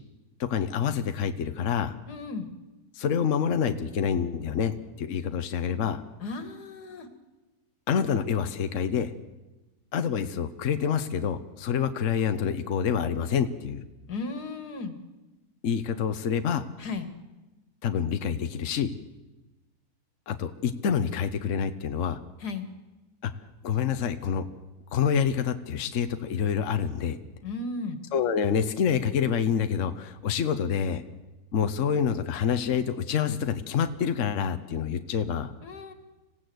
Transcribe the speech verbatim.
とかに合わせて書いてるから、うん。それを守らないといけないんだよねっていう言い方をしてあげれば、ああ。あなたの絵は正解で、アドバイスをくれてますけど、それはクライアントの意向ではありませんっていううーん。言い方をすれば、はい。多分理解できるし、あと言ったのに変えてくれないっていうのは、はい。あ、ごめんなさい、この、このやり方っていう指定とかいろいろあるんで、うーん。そうなんだよね、好きな絵描ければいいんだけど、お仕事でもうそういうのとか話し合いと打ち合わせとかで決まってるからっていうのを言っちゃえば、うん。